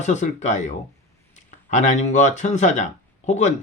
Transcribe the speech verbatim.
하셨을까요? 하나님과 천사장 혹은